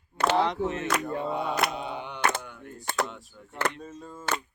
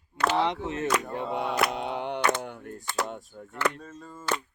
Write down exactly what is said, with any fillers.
మాకు విశ్వాస జీవులు